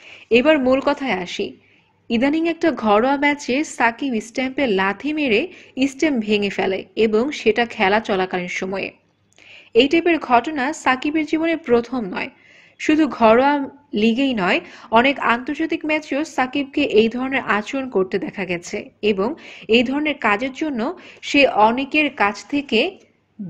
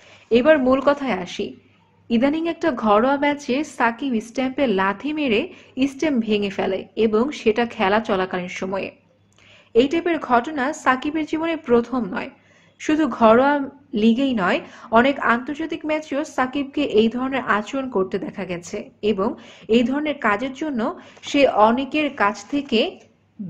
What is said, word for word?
এবার মূল কথায় আসি। ইদানিং একটা ঘরোয়া ম্যাচে সাকিব স্ট্যাম্পে লাথি মেরে স্ট্যাম্প ভেঙে ফেলে এবং সেটা খেলা চলাকালীন সময়ে। এই টাইপের ঘটনা সাকিবের জীবনে প্রথম নয়। শুধু ঘরোয়া লিগেই নয়, অনেক আন্তর্জাতিক ম্যাচেও সাকিবকে এই ধরনের আচরণ করতে দেখা গেছে এবং এই ধরনের কাজের জন্য সে অনেকের কাছ থেকে